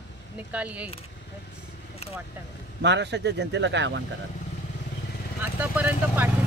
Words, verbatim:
निकाल येईल असं वाटतं. महाराष्ट्राच्या जनतेला काय आवाहन कराल? आतापर्यंत पाठिंबा